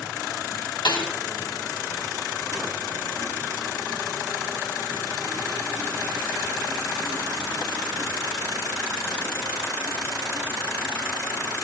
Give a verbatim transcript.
(no speech)